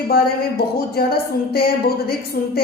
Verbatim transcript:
बारे में बहुत ज़्यादा सुनते हैं, बहुत अधिक सुनते हैं।